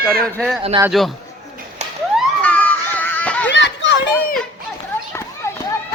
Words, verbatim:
કર્યો છે અને આ જો